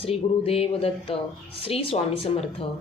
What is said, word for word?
Shri Gurudev Datta. Shri Swami Samarth.